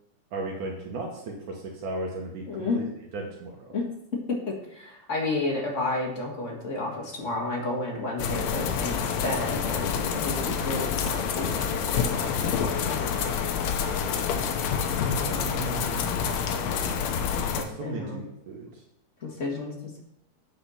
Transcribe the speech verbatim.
are we going to not sleep for six hours and be completely dead tomorrow? I mean, if I don't go into the office tomorrow and I go in Wednesday, then still need to eat food. Decisions,